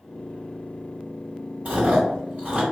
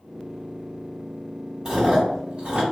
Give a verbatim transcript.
(no speech)